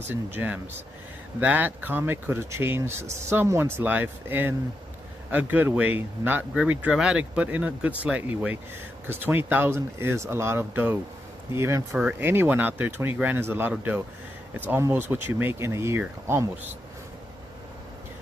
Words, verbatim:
Gems. That comic could have changed someone's life in a good way, not very dramatic, but in a good slightly way, because twenty thousand is a lot of dough. Even for anyone out there, twenty grand is a lot of dough. It's almost what you make in a year, almost.